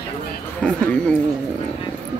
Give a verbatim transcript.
No.